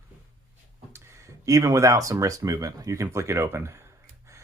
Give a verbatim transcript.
Even without some wrist movement, you can flick it open.